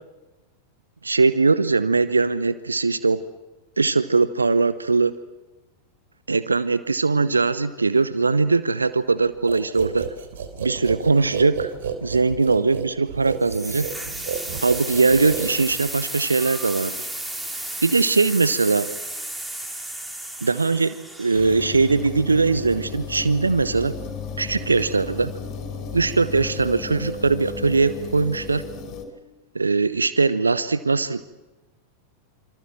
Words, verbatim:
şey diyoruz ya, medyanın etkisi, işte o ışıltılı, parıltılı ekran etkisi ona cazip geliyor. Zannediyor ki hayat o kadar kolay, işte orada bir süre konuşacak, zengin oluyor, bir sürü para kazanacak. Halbuki yer diyor ki işin içinde başka şeyler de var. Bir de şey mesela, daha önce e, şeyde bir videoda izlemiştim. Çin'de mesela küçük yaşlarda, üç dört yaşlarında çocukları bir atölyeye koymuşlar. E, işte lastik nasıl